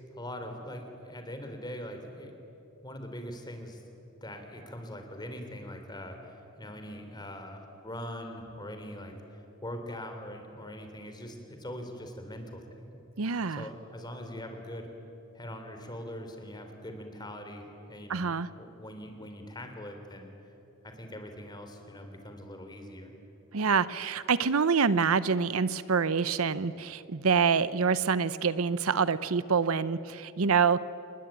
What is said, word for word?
A lot of like at the end of the day, like it, one of the biggest things that it comes like with anything, like uh, you know, any uh, run or any like workout or, or anything, it's just it's always just a mental thing. Yeah. So as long as you have a good head on your shoulders and you have a good mentality, and you know, Uh-huh. when you when you tackle it, then I think everything else you know becomes a little easier. Yeah, I can only imagine the inspiration that your son is giving to other people when, you know,